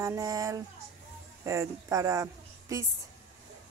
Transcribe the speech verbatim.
channel, and para please